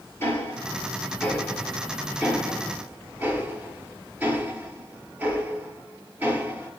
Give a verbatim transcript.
(no speech)